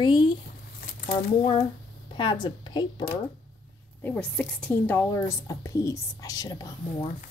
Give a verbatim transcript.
three or more pads of paper. They were sixteen dollars a piece. I should have bought more.